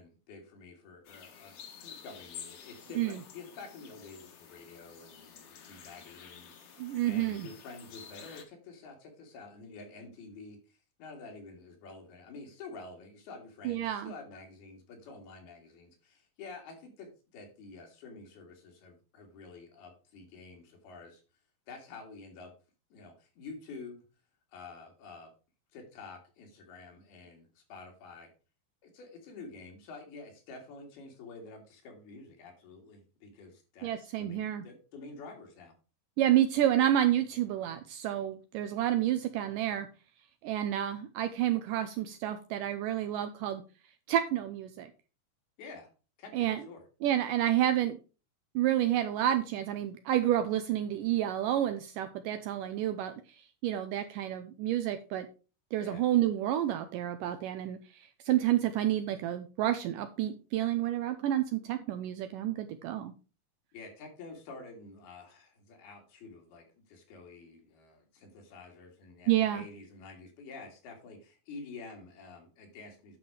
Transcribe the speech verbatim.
Big for me for uh, discovering music. It's different. Mm. It's back in the old days with the radio and the magazine. Mm-hmm. And your friends would say, oh, check this out, check this out. And then you had M T V. None of that even is relevant. I mean, it's still relevant. You still have your friends. Yeah. You still have magazines, but it's online magazines. Yeah, I think that, that the uh, streaming services have, have really upped the game so far as that's how we end up, you know, YouTube, uh, uh, TikTok, Instagram, and Spotify. It's a it's a new game, so I, yeah, it's definitely changed the way that I've discovered music. Absolutely, because that's yeah, same the main, here. The, the main drivers now. Yeah, me too, and I'm on YouTube a lot, so there's a lot of music on there, and uh, I came across some stuff that I really love called techno music. Yeah, techno, and sure. yeah, and, and I haven't really had a lot of chance. I mean, I grew up listening to E L O and stuff, but that's all I knew about, you know, that kind of music. But there's yeah. a whole new world out there about that, and sometimes if I need like a rush and upbeat feeling, whatever, I'll put on some techno music and I'm good to go. Yeah, techno started in uh, the outshoot of like disco-y uh, synthesizers in yeah. the eighties and nineties. But yeah, it's definitely E D M, um, dance music.